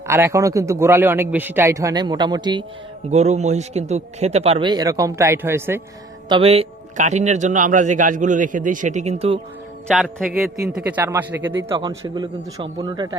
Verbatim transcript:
আর এখনও কিন্তু গোড়ালি অনেক বেশি টাইট হয় নাই, মোটামুটি গরু মহিষ কিন্তু খেতে পারবে এরকম টাইট হয়েছে। তবে কাটিংয়ের জন্য আমরা যে গাছগুলো রেখে দিই সেটি কিন্তু চার থেকে তিন থেকে চার মাস রেখে দিই, তখন সেগুলো কিন্তু সম্পূর্ণটা